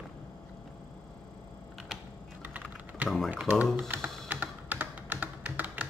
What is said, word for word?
Put on my clothes.